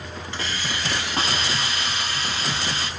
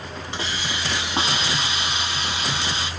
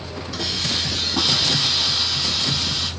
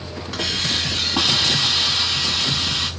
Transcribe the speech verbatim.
(no speech)